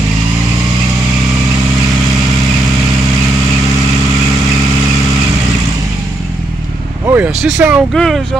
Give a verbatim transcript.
Oh yeah, she sound good, y'all.